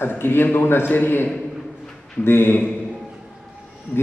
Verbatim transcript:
adquiriendo una serie de